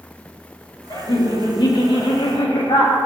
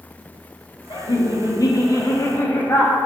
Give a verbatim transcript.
(no speech)